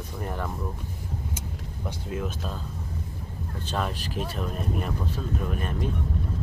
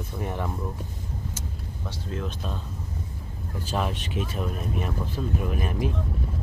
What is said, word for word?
छौँ यहाँ राम्रो बस्ने व्यवस्था चार्ज केही छ भने हामी यहाँ बस्छौँ, नत्र भने हामी